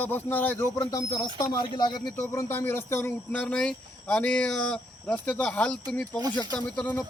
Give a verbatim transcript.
बसणार आहे। जोपर्यंत आमचा रस्ता मार्गी लागत नाही तोपर्यंत आम्ही रस्त्यावरून उठणार नाही आणि रस्त्याचा हाल तुम्ही पाहू शकता मित्रांनो।